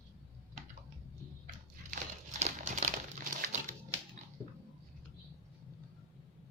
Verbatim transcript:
(no speech)